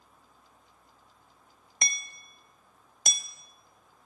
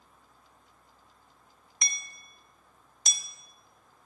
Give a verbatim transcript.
(no speech)